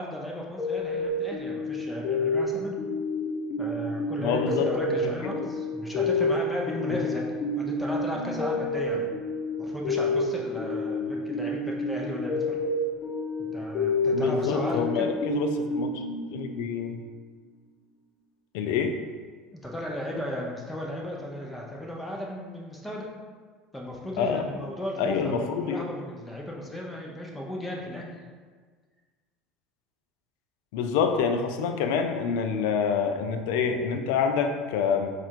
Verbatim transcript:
افضل لعيبه في مصر هي لعيبه الاهلي، يعني مفيش لعيبه احسن منهم. فكل اه لعيب بس بالظبط. مركز عشان ينافس، مش هتفرق معاه بقى مين منافس. يعني بعدين انت رايح تلعب كاس العالم للانديه، يعني المفروض مش هتبص لبرك لعيبه برك الاهلي ولا لعيبه فرق. انت انت تلعب مستوى بالظبط، اعلى من هم كده. ركزوا بس في الماتشين الجايين. الايه؟ انت طالع لعيبه، يعني مستوى اللعيبه اللي هتعملهم اعلى من من المستوى ده. فالمفروض اه ان موضوع ايوه الخوف او المفروض الرهبه من اللعيبه المصريه ما يبقاش موجود يعني في الاهلي. بالظبط، يعني خاصة كمان ان ال- ان انت ايه ان انت عندك